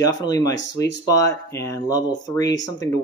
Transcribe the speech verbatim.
Definitely my sweet spot, and level three, something to